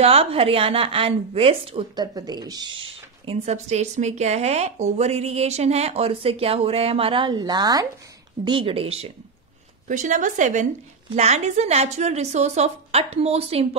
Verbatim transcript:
Punjab, Haryana and waste Uttar Pradesh, इन सब states में क्या है, ओवर इरिगेशन है और उससे क्या हो रहा है हमारा, land degradation. Question number seven, land is a natural resource of utmost importance